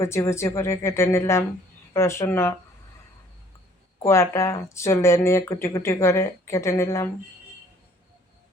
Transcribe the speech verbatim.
কুচি কুচি করে কেটে নিলাম। রসুন কোয়াটা চলে নিয়ে কুটি কুটি করে কেটে নিলাম।